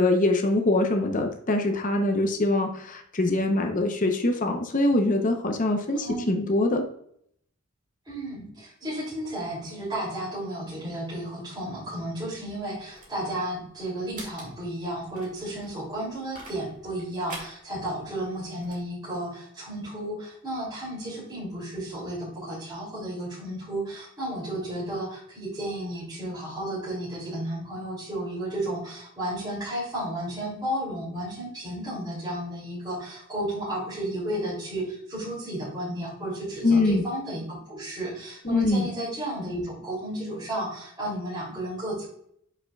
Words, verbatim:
呃，夜生活什么的，但是他呢，就希望直接买个学区房，所以我觉得好像分歧挺多的。嗯，其实听起来其实大家都没有绝对的对和错嘛，可能就是因为大家这个立场不一样，或者自身所关注的点不一样，才导致了目前的一个冲突。那他们其实并不是所谓的不可调和的一个冲突，那我就觉得可以建议你去好好的跟你的这个男朋友去有一个这种完全开放、完全包容、完全平等的这样的一个沟通，而不是一味的去输出自己的观点，或者去指责对嗯，方的一个不是。那么建立嗯。在这样的一种沟通基础上，让你们两个人各自